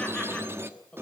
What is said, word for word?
(no speech)